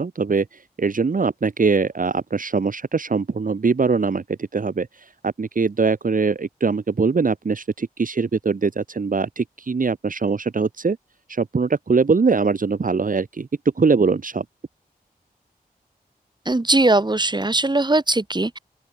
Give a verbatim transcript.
তবে এর জন্য আপনাকে আ আপনার সমস্যাটা সম্পূর্ণ বিবরণ আমাকে দিতে হবে। আপনি কি দয়া করে একটু আমাকে বলবেন আপনি আসলে ঠিক কিসের ভেতর দিয়ে যাচ্ছেন বা ঠিক কি নিয়ে আপনার সমস্যাটা হচ্ছে? সম্পূর্ণটা খুলে বললে আমার জন্য ভালো হয় আরকি। একটু খুলে বলুন সব। জি, অবশ্যই। আসলে হয়েছে কি?